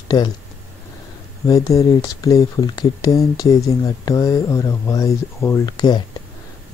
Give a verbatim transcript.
stealth. Whether it's playful kitten chasing a toy or a wise old cat,